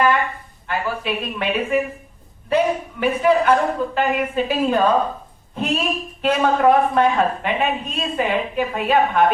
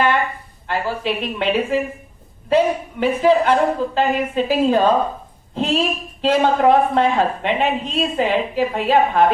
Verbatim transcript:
back, I was taking medicines. Then Mister Arun Gupta, he is sitting here. He came across my husband and he said, "Ke bhaiya, bhabi